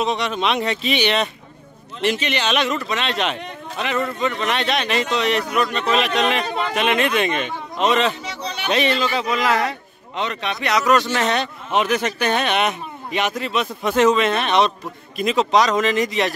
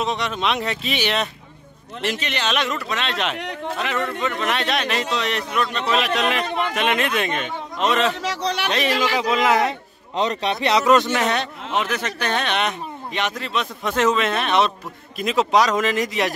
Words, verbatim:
लोगों का मांग है कि इनके लिए अलग रूट बनाया जाए, अलग रूट बनाया जाए, नहीं तो इस रोड में कोयला चलने चलने नहीं देंगे। और यही इन लोगों का बोलना है और काफ़ी आक्रोश में है। और देख सकते हैं यात्री बस फंसे हुए हैं और किन्हीं को पार होने नहीं दिया